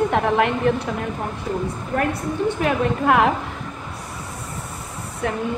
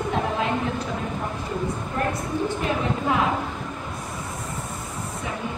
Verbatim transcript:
that align the abdominal bronchioles. Right symptoms we are going to have sem